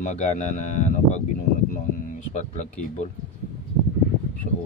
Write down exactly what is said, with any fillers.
magana na ano pag binunot mo ang spark plug cable. So